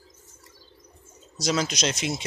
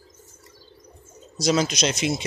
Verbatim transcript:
زي ما انتم شايفين